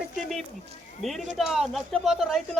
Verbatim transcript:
మీరు గిట్ట నష్టపోతారు రైతుల